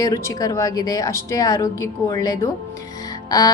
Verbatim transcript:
ರುಚಿಕರವಾಗಿದೆ, ಅಷ್ಟೇ ಆರೋಗ್ಯಕ್ಕೂ ಒಳ್ಳೆಯದು.